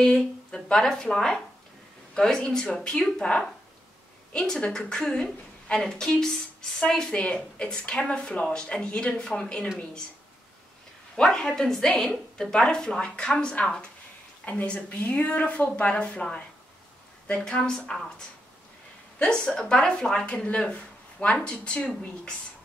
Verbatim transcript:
The butterfly goes into a pupa, into the cocoon, and it keeps safe there. It's camouflaged and hidden from enemies. What happens then? The butterfly comes out, and there's a beautiful butterfly that comes out. This butterfly can live one to two weeks.